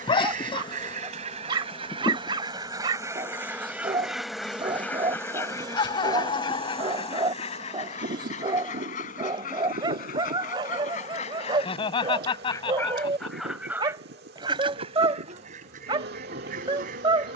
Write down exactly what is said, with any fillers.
(no speech)